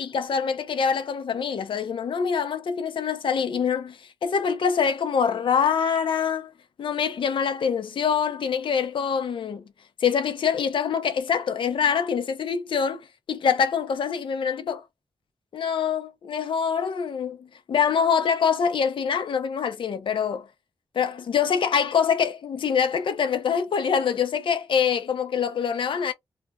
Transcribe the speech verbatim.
Y casualmente quería verla con mi familia. O sea, dijimos, no, mira, vamos este fin de semana a salir. Y me dijeron, esa película se ve como rara, no me llama la atención, tiene que ver con ciencia ficción. Y yo estaba como que, exacto, es rara, tiene ciencia ficción y trata con cosas así. Y me miraron tipo, no, mejor mm, veamos otra cosa. Y al final nos fuimos al cine, pero... Pero yo sé que hay cosas que, sin darte cuenta, me estás spoileando. Yo sé que eh, como que lo clonaban a